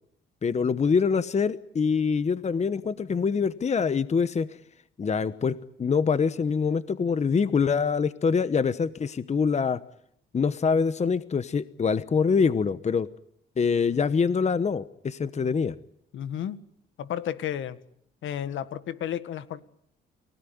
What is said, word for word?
pero lo pudieron hacer y yo también encuentro que es muy divertida. Y tú dices, ya, pues no parece en ningún momento como ridícula la historia, y a pesar que si tú la no sabes de Sonic, tú decís, igual es como ridículo, pero eh, ya viéndola, no, es entretenida. Ujú. Aparte que en la propia película,